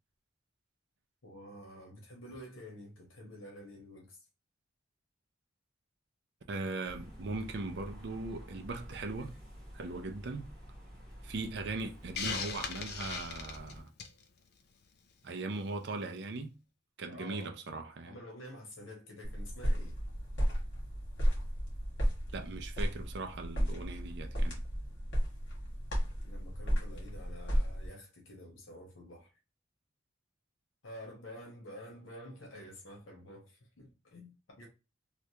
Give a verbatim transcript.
وبتحب له ايه تاني؟ انت بتحب الاغاني الويجز؟ آه ممكن برضو البخت حلوة، حلوة جدا. في أغاني قديمة هو عملها أيام وهو طالع يعني، كانت جميلة اه، بصراحة يعني. عمل اغنيه مع السادات كده، كان اسمها ايه؟ لا مش فاكر بصراحة الأغنية ديت يعني. لما كانوا طالعين على يخت كده وبيصوروا في البحر. هربان بان بان، لا هي اسمها خربان. حاجة